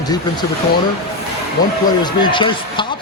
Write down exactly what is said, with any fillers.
Deep into the corner. One player is being chased. Pop.